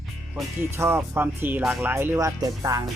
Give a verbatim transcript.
คนที่ชอบความถี่หลากหลายหรือว่าแตกต่าง